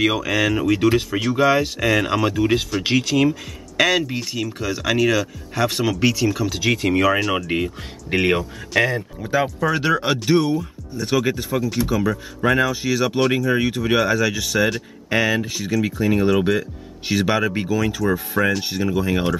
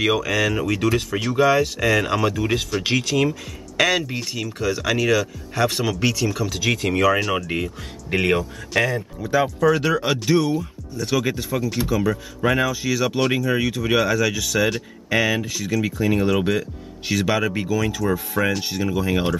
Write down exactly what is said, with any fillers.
And we do this for you guys, and I'm gonna do this for G Team and B Team because I need to have some of B Team come to G Team. You already know the dealio. And without further ado, let's go get this fucking cucumber. Right now she is uploading her YouTube video, as I just said, and she's gonna be cleaning a little bit. She's about to be going to her friends. She's gonna go hang out with her